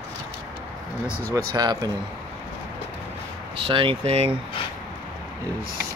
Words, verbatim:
And this is what's happening. The shiny thing is